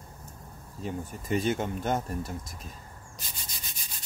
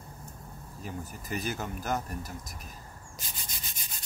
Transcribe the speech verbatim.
이게 뭐지? 돼지 감자 된장찌개.